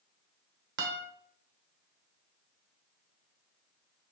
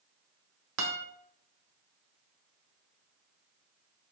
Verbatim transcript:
(no speech)